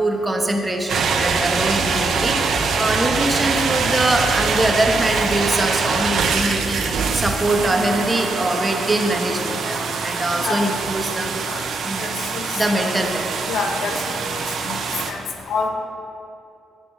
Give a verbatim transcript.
poor concentration and the low immunity. Uh, nutrition food, uh, on the other hand, gives a strong immunity, support a healthy uh, weight gain management, and also improves the, the mental health. Yeah, that's, that's all.